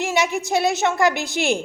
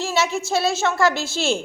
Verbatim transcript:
নাকি ছেলের সংখ্যা বেশি?